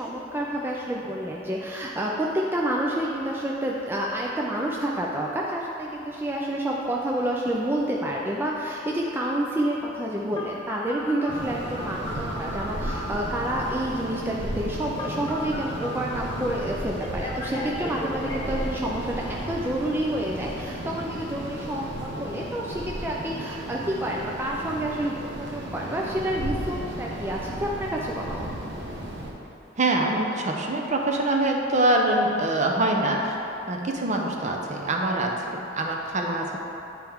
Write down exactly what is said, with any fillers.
চমৎকারভাবে আসলে বললেন যে আ প্রত্যেকটা মানুষের কিন্তু আসলে একটা আ আরেকটা মানুষ থাকা দরকার। যার সাথে কিন্তু সে আসলে সব কথাগুলো আসলে বলতে পারবে বা এই যে কাউন্সিল এর কথা যে বললেন, তাদেরও কিন্তু আসলে একজন মানুষ দরকার যেন আ তারা এই জিনিসটা থেকে সব সহজেই যেন ওভারকাম করে ফেলতে পারে। তো সেক্ষেত্রে মাঝে, মাঝে কিন্তু আসলে সমস্যাটা এত জরুরি হয়ে যায়, তখন কিন্তু জরুরি সমস্যা হলে তো সেক্ষেত্রে আপনি আ কি করেন বা কার সঙ্গে আসলে যোগাযোগ করেন বা সেটার রিসোর্সটা কি আছে কি আপনার কাছে কোনো? হ্যাঁ, আমি সবসময় প্রফেশনাল হেল্প তো আর আ হয় না। আ কিছু মানুষ তো আছে। আমার আছে, আমার খালা আছে।